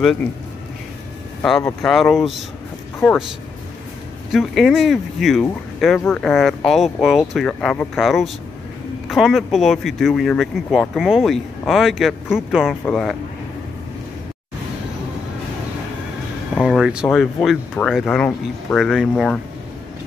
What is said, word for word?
And avocados, of course. Do any of you ever add olive oil to your avocados? Comment below if you do when you're making guacamole. I get pooped on for that. Alright, so I avoid bread. I don't eat bread anymore.